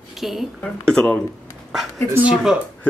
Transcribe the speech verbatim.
Okay. It's wrong. It's, it's cheaper.